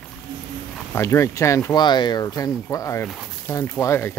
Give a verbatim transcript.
I drink ten twi or ten twi, ten twi. I